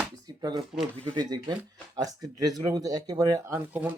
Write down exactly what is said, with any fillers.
Skip না করে পুরো ভিডিওটি দেখবেন। আজকের ড্রেসগুলোর মধ্যে একেবারে আনকমন